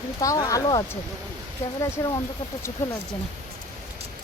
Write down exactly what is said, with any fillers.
তাও আলো আছে, ক্যামেরা সেরকম অন্ধকারটা চোখে লাগছে না।